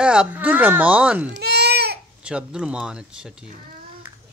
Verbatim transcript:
अब्दुल रहमान। अच्छा अब्दुल रहमान, अच्छा ठीक है।